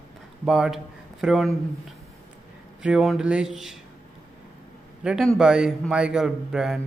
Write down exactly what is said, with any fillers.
but Freundlich, written by Michael Brand.